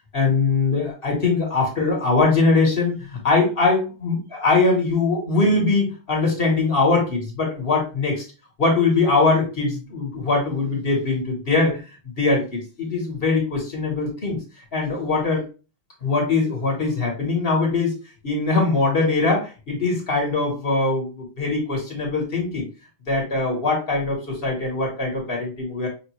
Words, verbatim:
And uh, I think after our generation, i i I and you will be understanding our kids, but what next, what will be our kids, what will be they bring to their their kids? It is very questionable things. And what are what is what is happening nowadays in a modern era, it is kind of uh, very questionable thinking, that uh, what kind of society and what kind of parenting we are